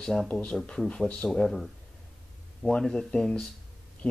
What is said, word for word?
examples or proof whatsoever. One of the things he